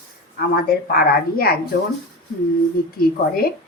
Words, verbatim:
আমাদের পাড়ারই একজন বিক্রি করে